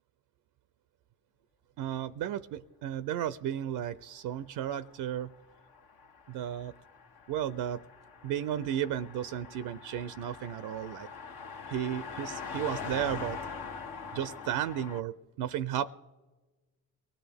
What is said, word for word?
Uh, there has been uh, there has been like some character that, well, that being on the event doesn't even change nothing at all. Like he he's, he was there, but just standing or nothing happened.